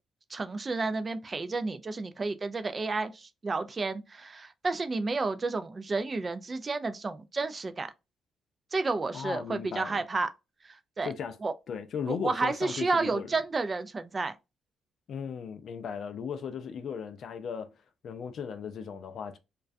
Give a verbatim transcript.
程式在那边陪着你，就是你可以跟这个 A I 聊天，但是你没有这种人与人之间的这种真实感，这个我是会比较害怕。哦、对，我对，就如果我还是需要有真的人存在。嗯，明白了。如果说就是一个人加一个人工智能的这种的话，